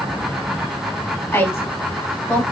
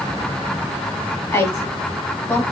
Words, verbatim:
eins. Stop.